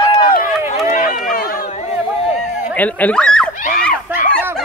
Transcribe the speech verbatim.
El, el,